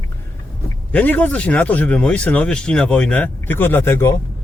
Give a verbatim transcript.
Ja nie godzę się na to, żeby moi synowie szli na wojnę tylko dlatego,